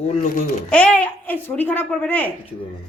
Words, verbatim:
এই এই শরীর খারাপ করবে রে, কিছু করবে না।